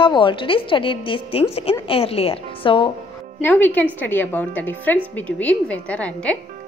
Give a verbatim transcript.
have already studied these things in earlier. So now we can study about the difference between weather and